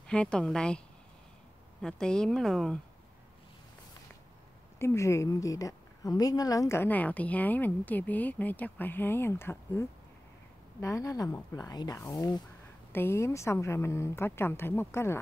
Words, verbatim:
Hai tuần đây là tím luôn, tím rịm gì đó, không biết nó lớn cỡ nào thì hái mình cũng chưa biết nữa, chắc phải hái ăn thử. Đó, nó là một loại đậu tím, xong rồi mình có trồng thử một cái loại